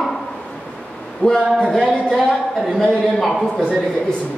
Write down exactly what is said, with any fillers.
وكذلك الرماية المعطوف كذلك اسم